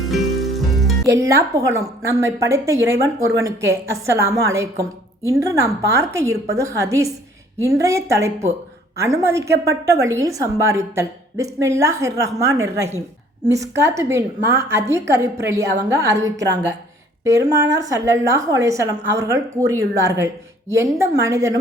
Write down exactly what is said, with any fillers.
எல்லா புகழும் நம்மை படைத்த இறைவன் ஒருவனுக்கே. அஸ்ஸலாமு அலைக்கும். இன்று நாம் பார்க்க இருப்பது ஹதீஸ். இன்றைய தலைப்பு அனுமதிக்கப்பட்ட வழியில் சம்பாதித்தல். பிஸ்மில்லாஹிர் ரஹ்மானிர் ரஹீம். மிஸ்காத் பின் மா அதி கரிப்ரலி அவங்க அறிவிக்கிறாங்க, பெருமானார் ஸல்லல்லாஹு அலைஹி வஸல்லம் அவர்கள் கூறியுள்ளார்கள், எந்த மனிதனும்